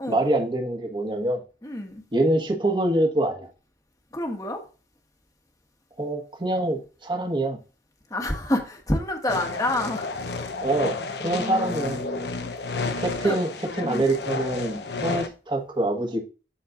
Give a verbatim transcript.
어. 말이 안 되는 게 뭐냐면 음. 얘는 슈퍼솔저도 아니야. 그럼 뭐야? 어 그냥 사람이야. 아 초능력자가 아니라? 어 그냥 사람이야. 캡틴 캡틴 아메리카는 토니 스타크 아버지